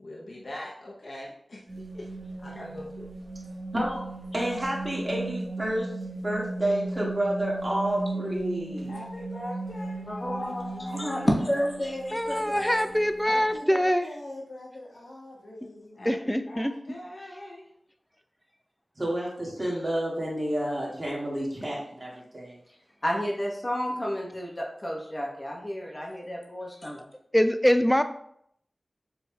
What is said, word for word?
We'll be back, okay? I gotta go do it. Oh, and happy eighty-first birthday to Brother Aubrey. Happy birthday. Oh, happy birthday. Oh, happy birthday. Brother Aubrey. Happy birthday. So we have to send love in the uh, Jamily chat and everything. I hear that song coming through, Coach Jackie. I hear it. I hear that voice coming. Is is my